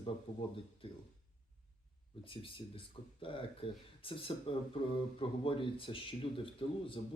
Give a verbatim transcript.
себе поводить тил. Оці всі дискотеки. Це все проговорюється, що люди в тилу забудуть